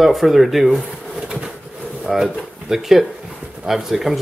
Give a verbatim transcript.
Without further ado, uh, the kit obviously comes